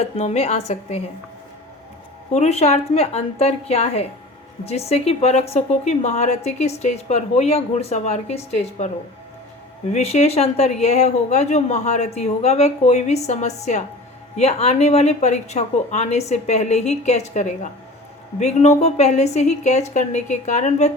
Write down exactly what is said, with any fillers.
रत्नों में आ सकते हैं। पुरुषार्थ में अंतर क्या है जिससे कि परीक्षकों की महारथी की स्टेज पर हो या घुड़सवार की स्टेज पर हो? विशेष अंतर यह होगा जो महारथी होगा वह कोई भी समस्या या आने वाले परीक्षा को आने से पहले ही कैच करेगा। विघ्नों को पहले से ही कैच करने के कारण वह